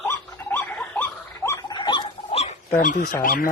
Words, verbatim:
แต้มที่สามนะ